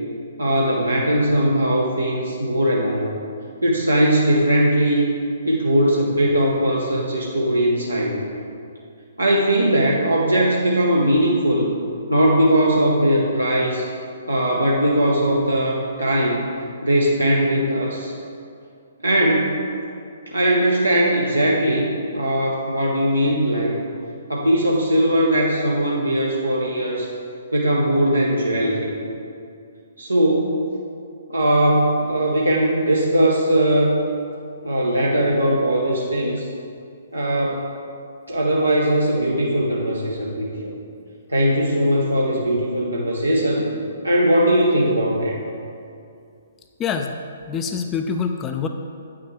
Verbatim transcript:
uh, the metal somehow feels more alive. It shines differently, it holds a bit of person's story inside. I feel that objects become a meaningful not because of their price, uh, but because of the time they spend with us. And I understand exactly uh, what you mean. Like a piece of silver that someone wears for years become more than jewelry. So uh, uh, we can discuss uh, uh, later about all these things. Uh, Otherwise, it's a beautiful conversation with you. Thank you so much for this beautiful conversation. And what do you think about that? Yes, this is beautiful conversation.